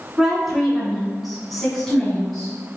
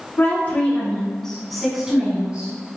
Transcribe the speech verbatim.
Write three onions, six tomatoes,